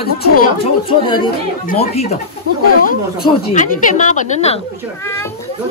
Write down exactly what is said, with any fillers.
错错错的毛坯的，错几？啊，你别麻烦了呢。